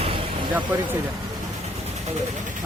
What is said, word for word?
द्या परिचय द्या.